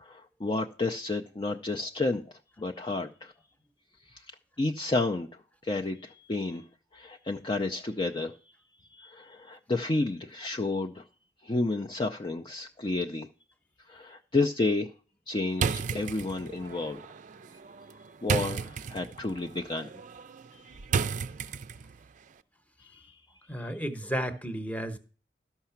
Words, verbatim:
what tested not just strength but heart. Each sound carried pain and courage together. The field showed human sufferings clearly. This day changed everyone involved. War had truly begun. Uh, exactly as